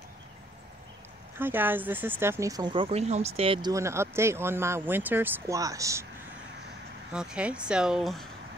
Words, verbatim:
Hi guys, this is Stephanie from Grow Green Homestead doing an update on my winter squash. Okay, so